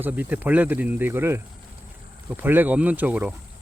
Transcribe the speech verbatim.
그래서 밑에 벌레들이 있는데 이거를 벌레가 없는 쪽으로